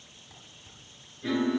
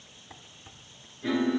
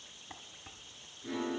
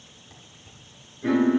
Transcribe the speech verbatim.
(no speech)